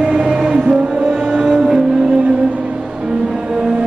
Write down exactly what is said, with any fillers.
(no speech)